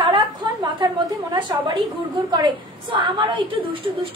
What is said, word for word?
সারাক্ষণ মাথার মধ্যে মনে হয় সবারই ঘুরঘুর করে। সো আমারও একটু দুষ্টু দুষ্টু